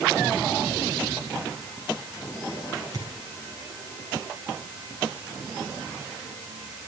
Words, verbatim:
(no speech)